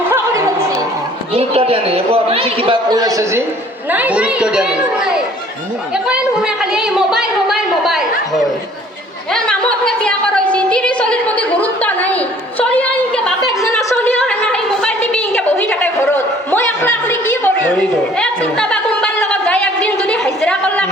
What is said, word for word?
গুৰুত্ব দিয়া নাই একো আপুনি কিবা কৈ আছে যে গুৰুত্ব দিয়া নাই একোৱে নুশুনে খালি এই মোবাইল মোবাইল মোবাইল হয় এ নামতহে বিয়া কৰাইছি তিৰি চলিৰ প্ৰতি গুৰুত্ব নাই চলিও ইনকে বাপেক জানা চলিও হেনা সেই মোবাইল টিপি ইনকে বহি থাকে ঘৰত মই একলা একলি কি কৰিম এ পিতা বা কোম্পানীৰ লগত যাই একদিন যদি হাজিৰা কৰলা